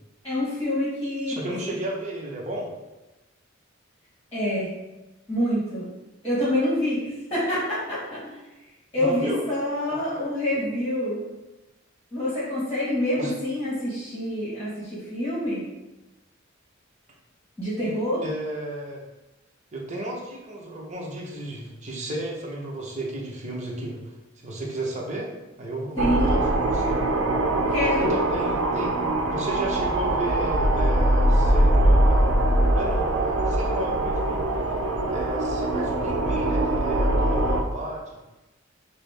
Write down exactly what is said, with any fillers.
É um filme Só que eu que não cheguei a ver ele, é bom? é muito. Eu também não vi. Eu Não vi viu? só o review. Você consegue mesmo assim assistir assistir filme de terror? É, eu tenho umas dicas, algumas dicas de, de séries também para você aqui, de filmes aqui. Se você quiser saber, aí eu, eu Sim. passo para você. Quero. Então, tem, tem. Você já chegou a ver é, série nova? Ah, não, é, série nova mesmo. É, se- mas o Pinguim, né? Que é aquele do Batman.